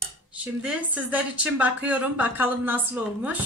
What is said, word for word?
Şimdi sizler için bakıyorum. Bakalım nasıl olmuş.